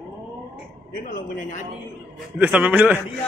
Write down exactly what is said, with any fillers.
Dia nolong punya nyaji. Dia sampai punya.